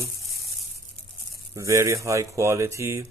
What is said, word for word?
very high quality